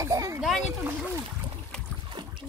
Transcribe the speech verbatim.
Да, они тут жрут.